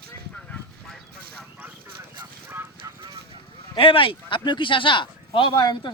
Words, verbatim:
এ ভাই আপনিও কি শাসা? হ্যাঁ ভাই আমি তো